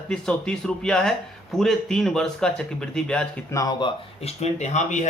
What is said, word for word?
छत्तीस सौ तीस रुपया है। पूरे तीन वर्ष का चक्रवृद्धि ब्याज कितना होगा? स्टूडेंट यहाँ भी है